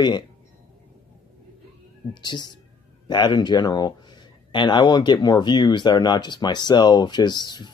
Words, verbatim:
just bad in general. And I want to get more views that are not just myself, just